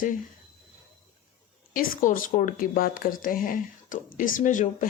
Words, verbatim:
से इस course code की बात करते हैं तो इसमें जो